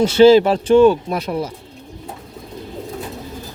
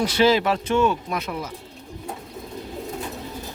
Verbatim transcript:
Shape আর চোখ মাশাআল্লাহ।